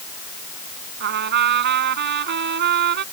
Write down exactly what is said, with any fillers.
(no speech)